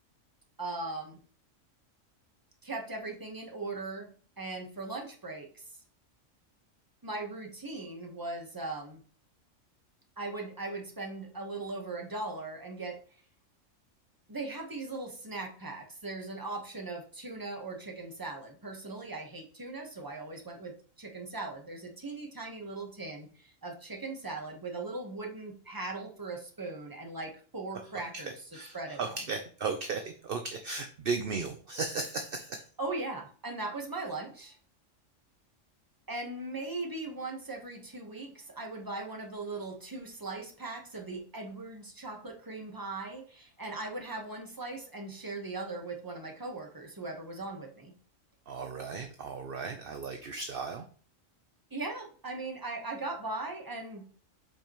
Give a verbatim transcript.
um, kept everything in order. And for lunch breaks, my routine was um, I would I would spend a little over a dollar and get. They have these little snack packs. There's an option of tuna or chicken salad. Personally, I hate tuna, so I always went with chicken salad. There's a teeny tiny little tin of chicken salad with a little wooden paddle for a spoon and like four Okay. crackers to spread it on. Okay. Okay. Okay. Big meal. Oh yeah, and that was my lunch. And maybe once every two weeks, I would buy one of the little two slice packs of the Edwards chocolate cream pie, and I would have one slice and share the other with one of my coworkers, whoever was on with me. All right. All right. I like your style. Yeah, I mean, I, I got by, and